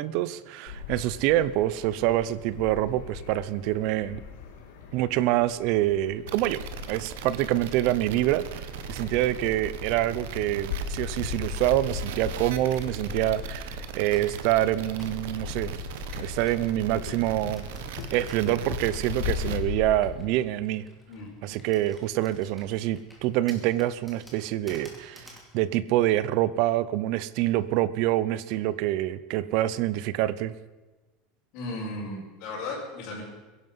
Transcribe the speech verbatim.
En sus tiempos se usaba ese tipo de ropa pues para sentirme mucho más eh, como yo. Es prácticamente era mi vibra y sentía de que era algo que sí o sí si lo usaba me sentía cómodo, me sentía eh, estar en no sé, estar en mi máximo esplendor porque siento que se me veía bien en mí. Así que justamente eso, no sé si tú también tengas una especie de, de tipo de ropa como un estilo propio, un estilo que, que puedas identificarte. Mm, la verdad, mi salud.